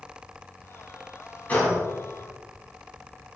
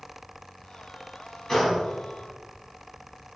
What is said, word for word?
(no speech)